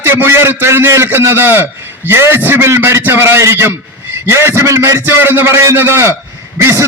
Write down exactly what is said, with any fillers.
ഉയർത്തെഴുന്നേൽക്കുന്നത് യേശുവിൽ മരിച്ചവരായിരിക്കും. യേശുവിൽ മരിച്ചവർ എന്ന് പറയുന്നത് വിശുദ്ധ